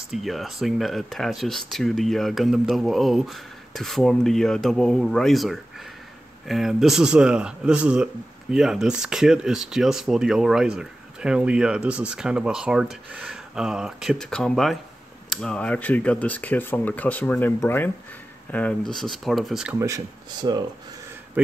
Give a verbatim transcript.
the uh, thing that attaches to the uh, Gundam double O to form the uh, double O riser. And this is a this is a yeah this kit is just for the O riser. Apparently uh, this is kind of a hard uh, kit to come by. Uh, I actually got this kit from a customer named Brian, and this is part of his commission. So